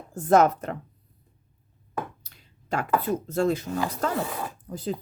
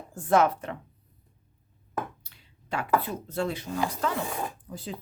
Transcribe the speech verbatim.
завтра. Так, цю залишу на останок. Ось